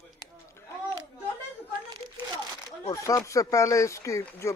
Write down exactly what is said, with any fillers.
और सबसे पहले इसकी जो